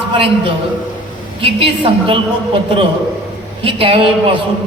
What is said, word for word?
आजपर्यंत किती संकल्प पत्र ही त्यावेळेपासून